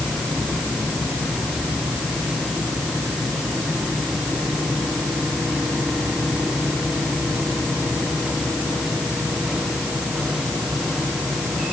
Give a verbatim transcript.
(no speech)